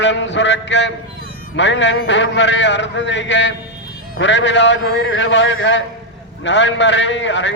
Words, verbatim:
சுரக்க மண்ணன் கூர்மறை அரசு செய்க குறைவிலாத உயிர்கள் வாழ்க நான்மறை